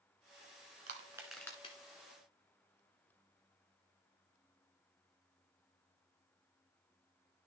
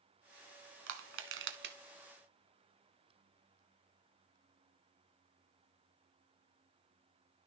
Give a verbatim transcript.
(no speech)